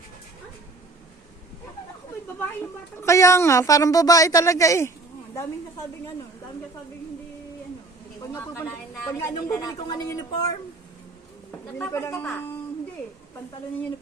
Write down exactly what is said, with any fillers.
Ako may babae yung bata. Kaya nga, parang babae talaga eh. Ang daming nasabing ano, ang daming nasabing hindi ano. Pag nga pupunta, pag nga nung bumili ko nga ng uniform. Bumili ko ng, hindi, pantalon ng uniform.